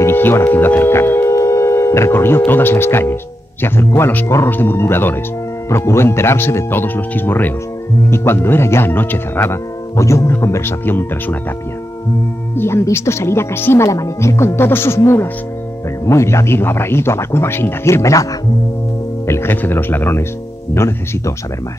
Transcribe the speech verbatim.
dirigió a la ciudad cercana. Recorrió todas las calles, se acercó a los corros de murmuradores, procuró enterarse de todos los chismorreos, y cuando era ya noche cerrada, oyó una conversación tras una tapia. Y han visto salir a Kasim al amanecer con todos sus mulos. El muy ladino habrá ido a la cueva sin decirme nada. El jefe de los ladrones no necesitó saber más.